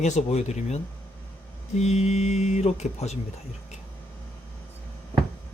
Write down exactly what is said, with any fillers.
해서 보여드리면 이렇게 파집니다. 이렇게